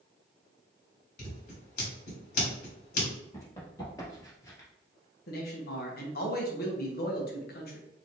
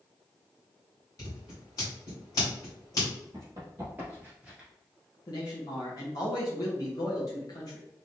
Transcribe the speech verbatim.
The nation are and always will be loyal to the country.